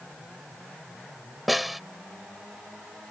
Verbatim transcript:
(no speech)